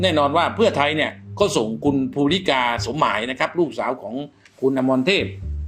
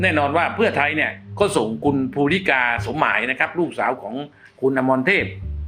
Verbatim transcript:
แน่นอนว่าเพื่อไทยเนี่ยก็ส่งคุณภูริกาสมหมายนะครับลูกสาวของคุณอมรเทพ